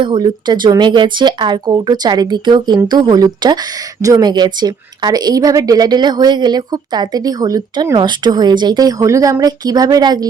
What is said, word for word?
হলুদটা জমে গেছে আর কৌটো চারিদিকেও কিন্তু হলুদটা জমে গেছে। আর এইভাবে ডেলা ডেলা হয়ে গেলে খুব তাড়াতাড়ি হলুদটা নষ্ট হয়ে যায়। তাই হলুদ আমরা কিভাবে রাখলে